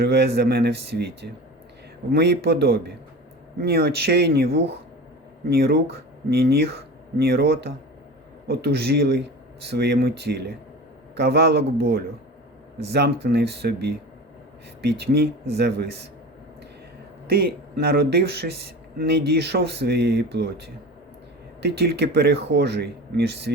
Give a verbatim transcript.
живе за мене в світі, в моїй подобі. Ні очей, ні вух, ні рук, ні ніг, ні рота, отужілий в своєму тілі, кавалок болю, замкнений в собі, в пітьмі завис. Ти, народившись, не дійшов своєї плоті, ти тільки перехожий між світами.